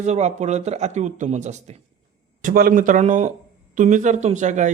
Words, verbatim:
जर वापरलं तर अतिउत्तमच असते. पशुपालक मित्रांनो, तुम्ही जर तुमच्या गाई